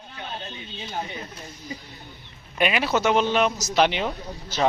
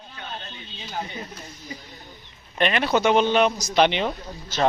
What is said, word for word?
এখানে কথা বললাম স্থানীয়